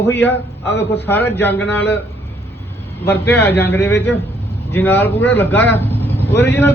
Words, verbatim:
ਉਹੀ ਆ ਆ ਵੇਖੋ ਸਾਰਾ ਜੰਗ ਨਾਲ ਵਰਤਿਆ ਜੰਗ ਦੇ ਵਿੱਚ ਜੰਗਾਲ ਪੂਰਾ ਲੱਗਾ ਆ ਓਰੀਜਨਲ